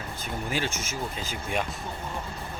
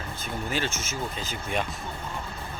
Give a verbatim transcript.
지금 문의를 주시고 계시고요.